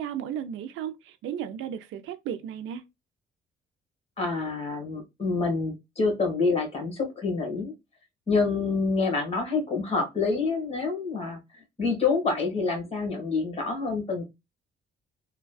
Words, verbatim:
nhau mỗi lần nghỉ không? Để nhận ra được sự khác biệt này nè. À, mình chưa từng ghi lại cảm xúc khi nghỉ, nhưng nghe bạn nói thấy cũng hợp lý á, nếu mà ghi chú vậy thì làm sao nhận diện rõ hơn từng